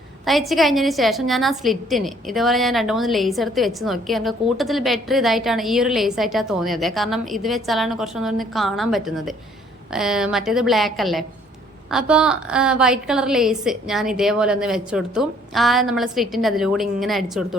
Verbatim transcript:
തയ്ച്ച് കഴിഞ്ഞതിന് ശേഷം ഞാൻ ആ സ്ലിറ്റിന് ഇതേപോലെ ഞാൻ രണ്ട് മൂന്ന് ലേസ് എടുത്ത് വെച്ച് നോക്കി. എനിക്ക് കൂട്ടത്തിൽ ബെറ്റർ ഇതായിട്ടാണ് ഈ ഒരു ലേസ് ആയിട്ടാണ് തോന്നിയത്. കാരണം ഇത് വെച്ചാലാണ് കുറച്ചൊന്നും കാണാൻ പറ്റുന്നത്, മറ്റേത് ബ്ലാക്ക് അല്ലേ. അപ്പോൾ വൈറ്റ് കളർ ലേസ് ഞാൻ ഇതേപോലെ ഒന്ന് വെച്ചു കൊടുത്തു. ആ നമ്മൾ സ്ലിറ്റിൻ്റെ അതിലൂടെ ഇങ്ങനെ അടിച്ചു കൊടുത്തു.